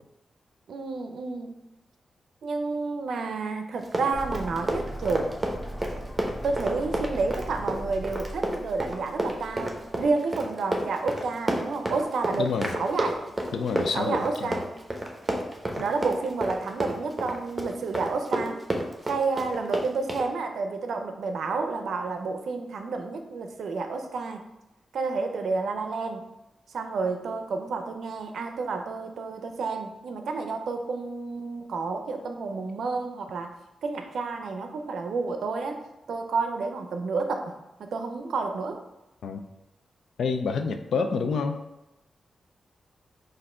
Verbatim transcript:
Ừm, ừm. Nhưng mà thực ra mà nói á, kiểu, tôi thấy phim đấy tất cả mọi người đều thích rồi, đánh giá rất là cao. Riêng cái phần đoạt giải Oscar, đúng không? Oscar là được Đúng rồi. sáu giải, Đúng rồi, sáu sáu giải giải Oscar. Đó là bộ phim gọi là thắng độc nhất trong lịch sử giải Oscar. Cái à, lần đầu tiên tôi xem á, tại vì tôi đọc được bài báo là bảo là bộ phim thắng đậm nhất lịch sử giải Oscar. Cái tôi thấy từ đề là La La Land. Xong rồi tôi cũng vào tôi nghe, à tôi vào tôi tôi tôi xem, nhưng mà chắc là do tôi không có kiểu tâm hồn mộng mơ, hoặc là cái nhạc ra này nó không phải là gu của tôi á. Tôi coi đâu đấy khoảng tầm nửa tập rồi, mà tôi không muốn coi được nữa. Ờ. Hay bà thích nhạc pop mà đúng không?